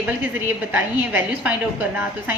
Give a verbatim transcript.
Table के ज़रिए बताई हैं वैल्यूज़ फाइंड आउट करना। तो